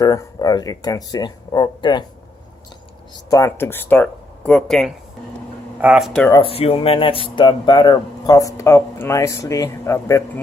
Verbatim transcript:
as you can see. Okay, it's time to start cooking. After a few minutes, the batter puffed up nicely, a bit